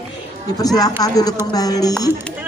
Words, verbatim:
Dipersilakan duduk kembali.